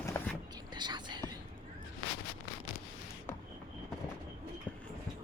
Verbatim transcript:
কেকটা সাজায়